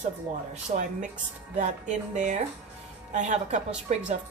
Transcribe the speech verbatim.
of water. So I mixed that in there. I have a couple of sprigs of